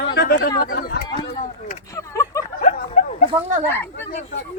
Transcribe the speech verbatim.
Kupang na lang.